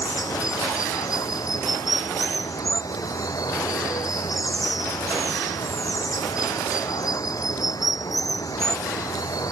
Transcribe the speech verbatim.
(no speech)